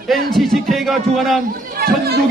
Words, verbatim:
엔씨지케이가 주관한 전북